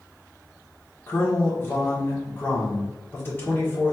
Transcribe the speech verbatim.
Colonel von Gramm of the twenty-fourth